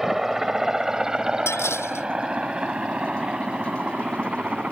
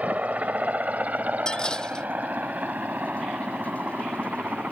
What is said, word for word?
(no speech)